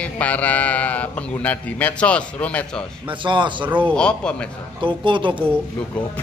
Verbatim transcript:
para pengguna di medsos, seru medsos. Medsos seru. Apa medsos? Toko-toko. Lu goblok.